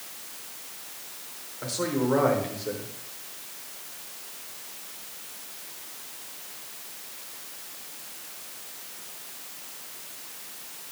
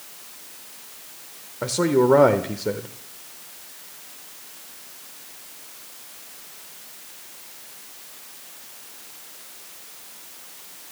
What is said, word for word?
"I saw you arrive," he said.